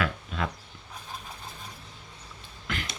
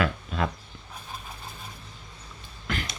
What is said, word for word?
นะครับ